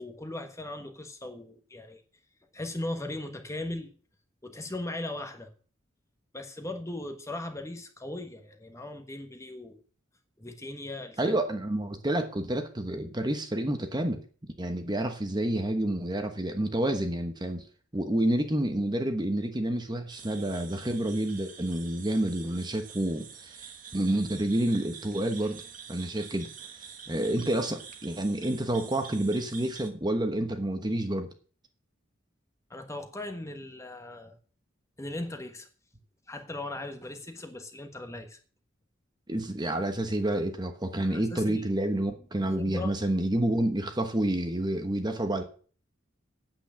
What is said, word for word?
وكل واحد فينا عنده قصه، ويعني تحس ان هو فريق متكامل، وتحس ان هم عيله واحده. بس برضو بصراحه باريس قويه، يعني معاهم ديمبلي و- وفيتينيا ايوه، الاثنين. انا ما قلت لك قلت لك باريس فريق متكامل، يعني بيعرف ازاي يهاجم ويعرف يدا- متوازن يعني، فاهم. و- وانريكي المدرب انريكي ده مش وحش، لا ده ده خبره جدا وجامد، وانا شايفه من المدربين التقال برضه، انا شايف كده. آه، انت اصلا يعني انت توقعك ان باريس اللي يكسب ولا الانتر؟ ما قلتليش برضه. انا توقعي ان ال... ان الانتر يكسب، حتى لو انا عايز باريس تكسب، بس الانتر اللي هيكسب. إز- على اساس ايه بقى؟ ايه توقعك؟ يعني على ايه اساس طريقه ال- اللعب اللي ممكن يلعبوا بيها؟ الخبره. مثلا يجيبوا جون يخطفوا وي- وي- ويدافعوا بعد.